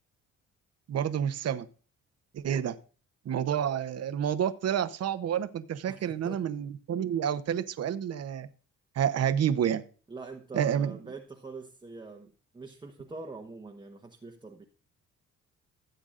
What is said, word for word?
برضه مش سما. ايه ده؟ الموضوع الموضوع طلع صعب، وانا كنت فاكر ان انا من تاني او تالت سؤال آه، ه- هجيبه يعني. لا انت آه، من- بعدت خالص، هي مش في الفطار عموما يعني، محدش بيفطر بيه.